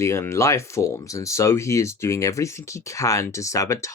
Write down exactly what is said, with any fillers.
life forms, and so he is doing everything he can to sabotage